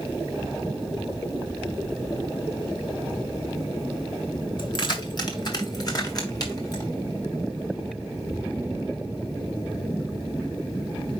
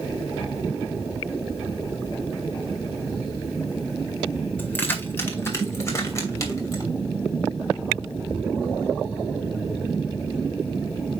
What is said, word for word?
(no speech)